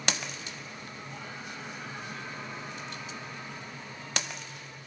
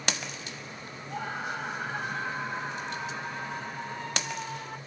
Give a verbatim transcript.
(no speech)